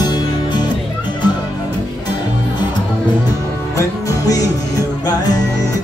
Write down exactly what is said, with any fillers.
When we arrive